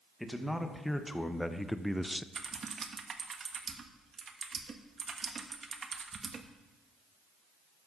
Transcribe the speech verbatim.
It did not appear to him that he could be the same.